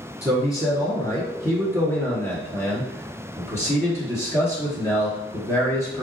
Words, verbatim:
So he said, all right, he would go in on that plan, and proceeded to discuss with Nell the various